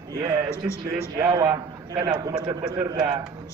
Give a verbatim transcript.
cikin ciyawa kana kuma tabbatar da